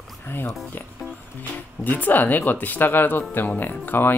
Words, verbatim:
はい、オッケー。実は猫って下から撮ってもね、可愛い